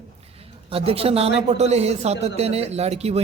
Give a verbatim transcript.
अध्यक्ष नाना पटोले हे सातत्याने लाडकी बहीण